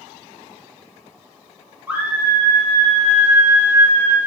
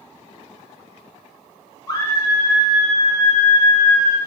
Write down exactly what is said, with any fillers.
(no speech)